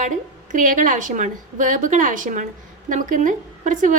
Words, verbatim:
ഒരുപാട് ക്രിയകൾ ആവശ്യമാണ്, വേർബുകൾ ആവശ്യമാണ്. നമുക്കിന്ന് കുറച്ച്